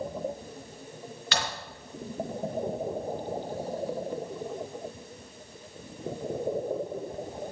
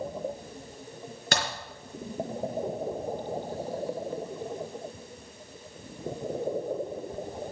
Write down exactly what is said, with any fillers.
(no speech)